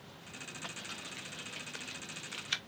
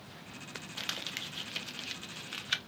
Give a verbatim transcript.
(no speech)